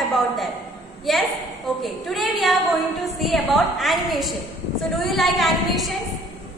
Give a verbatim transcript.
about that. Yes? Okay. Today we are going to see about animation. So do you like animations?